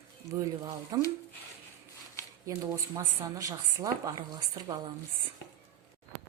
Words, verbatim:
бөліп алдым. Енді осы массаны жақсылап араластырып аламыз.